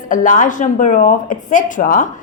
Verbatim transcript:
a large number of, et cetera.